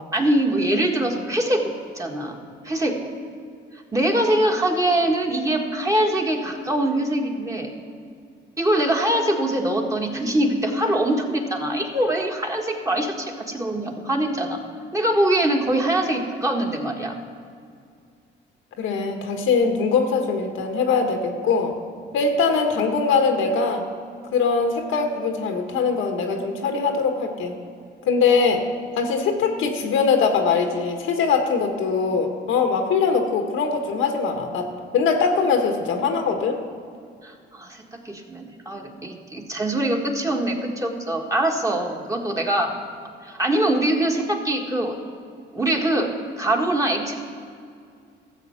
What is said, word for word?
아니 뭐 예를 들어서 회색 있잖아. 회색. 내가 생각하기에는 이게 하얀색에 가까운 회색인데 이걸 내가 하얀색 옷에 넣었더니 당신이 그때 화를 엄청 냈잖아. 이거 왜 하얀색 와이셔츠에 같이 넣었냐고 화냈잖아. 내가 보기에는 거의 하얀색에 가까웠는데 말이야. 그래, 당신 눈 검사 좀 일단 해봐야 되겠고. 그래, 일단은 당분간은 내가 그런 색깔 구분 잘 못하는 건 내가 좀 처리하도록 할게. 근데 당신 세탁기 주변에다가 말이지 세제 같은 것도 어 막 흘려놓고 그런 거 좀 하지 마라. 나 맨날 닦으면서 진짜 화나거든. 아 세탁기 주면에 아 이, 이 잔소리가 끝이 없네. 끝이 없어. 알았어. 그것도 내가 아니면 우리 그 세탁기 그 우리 그 가루나 액체